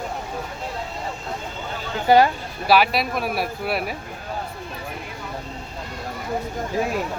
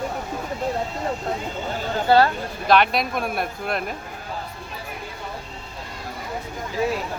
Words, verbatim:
ఇక్కడ గార్డెన్ కూడా ఉన్నది చూడండి.